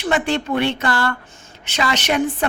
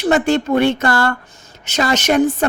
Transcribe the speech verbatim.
श्रीमती पुरी का शासन